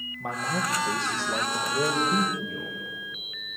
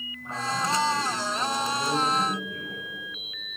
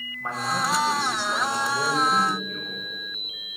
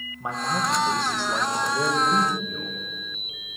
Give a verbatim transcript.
My mouth is like a whole